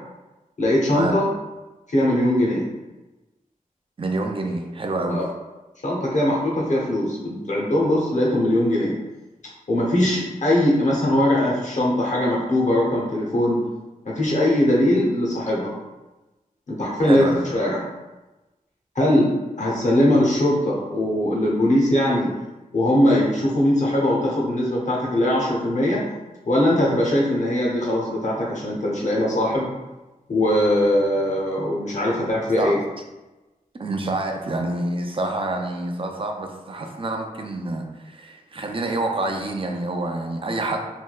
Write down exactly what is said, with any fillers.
لقيت شنطة فيها مليون جنيه. مليون جنيه حلو قوي. اه، شنطة كده محطوطة فيها فلوس، بتعدهم بص لقيتهم مليون جنيه، ومفيش أي مثلا ورقة في الشنطة، حاجة مكتوبة، رقم تليفون، مفيش أي دليل لصاحبها. أنت حرفيا حلو لقيتها في قوي. الشارع. هل هتسلمها للشرطة وللبوليس يعني، وهم يشوفوا مين صاحبها وتاخد النسبة بتاعتك اللي هي عشرة في المية، ولا أنت هتبقى شايف إن هي دي خلاص بتاعتك عشان أنت مش لاقي لها صاحب و... ومش عارف هتعمل فيها إيه؟ صح. مش عارف يعني الصراحة، يعني سؤال صعب، بس حاسس إن أنا ممكن خلينا إيه واقعيين. يعني هو يعني أي حد